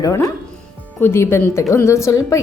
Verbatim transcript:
ಇಡೋಣ. ಕುದಿ ಬಂತ ಒಂದು ಸ್ವಲ್ಪ